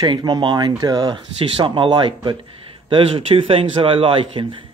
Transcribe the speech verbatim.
change my mind to uh, see something I like. But those are two things that I like, and